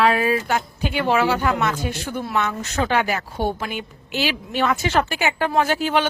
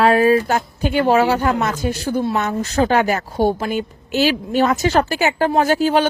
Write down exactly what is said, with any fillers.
আর তার থেকে বড় কথা মাছের শুধু মাংসটা দেখো, মানে এই মাছের সব থেকে একটা মজা কি বলো